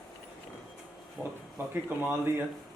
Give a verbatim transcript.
ਬਹੁਤ ਬਾਕੀ ਕਮਾਲ ਦੀ ਆ।